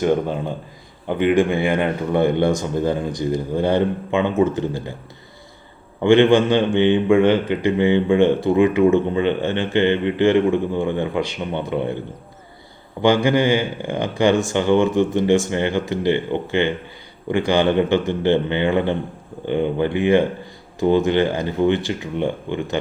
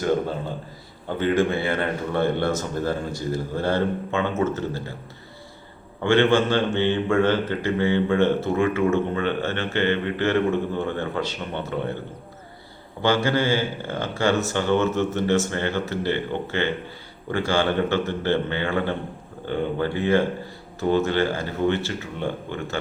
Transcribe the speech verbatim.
ചേർന്നാണ് ആ വീട് മേയാനായിട്ടുള്ള എല്ലാ സംവിധാനങ്ങളും ചെയ്തിരുന്നത്. അതിനാരും പണം കൊടുത്തിരുന്നില്ല. അവർ വന്ന് മേയുമ്പോൾ, കെട്ടി മേയുമ്പോൾ, തുറുവിട്ട് കൊടുക്കുമ്പോൾ അതിനൊക്കെ വീട്ടുകാർ കൊടുക്കുന്നു പറഞ്ഞാൽ ഭക്ഷണം മാത്രമായിരുന്നു. അപ്പോൾ അങ്ങനെ അക്കാലത്ത് സഹവർത്തിത്വത്തിൻ്റെ, സ്നേഹത്തിൻ്റെ ഒക്കെ ഒരു കാലഘട്ടത്തിൻ്റെ മേളനം വലിയ തോതിൽ അനുഭവിച്ചിട്ടുള്ള ഒരു